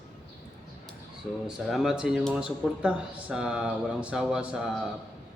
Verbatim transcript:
So salamat sa inyong mga suporta sa walang sawa sa